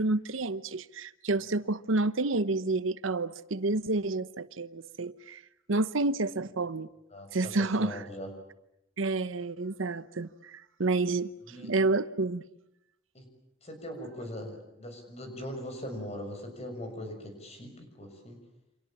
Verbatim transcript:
nutrientes, porque o seu corpo não tem eles, e ele, óbvio que deseja, só que aí você não sente essa fome. Ah, você você tá só acostumado já. é, exato. Mas De, é loucura. e você tem alguma coisa da- do- de onde você mora? Você tem alguma coisa que é típico assim?